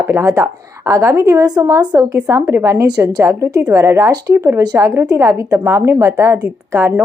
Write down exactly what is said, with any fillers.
આપેલા હતા। આગામી દિવસોમાં સૌ કિસાન પરિવારને જનજાગૃતિ દ્વારા રાષ્ટ્રીય પર્વ જાગૃતિ લાવી તમામને મતાધિકારનો